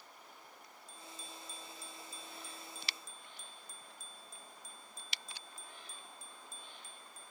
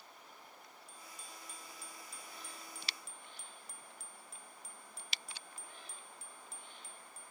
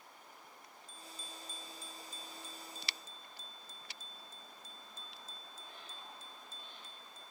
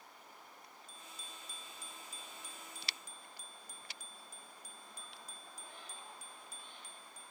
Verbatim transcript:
(no speech)